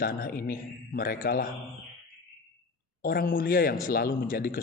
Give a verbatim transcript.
tanah ini. Merekalah orang mulia yang selalu menjadi